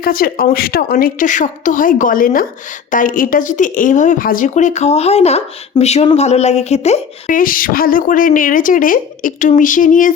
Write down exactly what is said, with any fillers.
কাছের অংশটা অনেকটা শক্ত হয়, গলে না। তাই এটা যদি এইভাবে ভাজি করে খাওয়া হয় না, ভীষণ ভালো লাগে খেতে। বেশ ভালো করে নেড়ে চেড়ে একটু মিশিয়ে নিয়ে